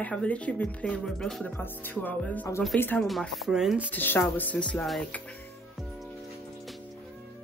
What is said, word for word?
I have literally been playing Roblox for the past two hours. I was on FaceTime with my friends to shower since like